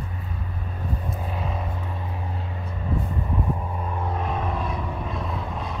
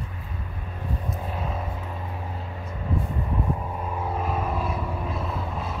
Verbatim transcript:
(no speech)